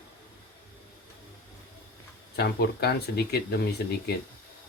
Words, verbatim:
Campurkan sedikit demi sedikit.